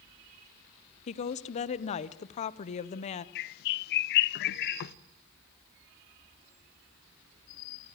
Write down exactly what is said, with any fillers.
He goes to bed at night, the property of the man.